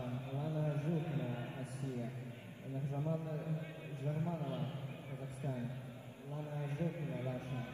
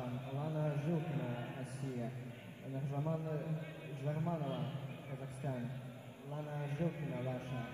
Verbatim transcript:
Алана Жукина, Россия. Нахзаман Жарманова, Казахстан. Лана Жукина, Раша.